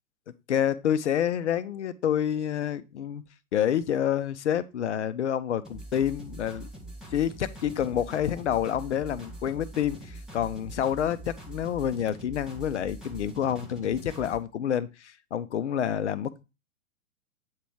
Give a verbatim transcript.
Ok, tôi sẽ ráng tôi ờ, gửi cho sếp là đưa ông vào cùng team, là chỉ chắc chỉ cần một hai tháng đầu là ông để làm quen với team. Còn sau đó chắc nếu mà nhờ kỹ năng với lại kinh nghiệm của ông, tôi nghĩ chắc là ông cũng lên, ông cũng là làm mất